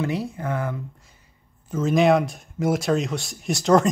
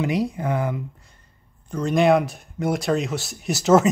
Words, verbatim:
Germany, um, the renowned military historian